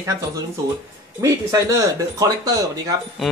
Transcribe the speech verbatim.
ครับสองพันยี่สิบมีดดีไซเนอร์เดอะคอลเลกเตอร์วันนี้ครับ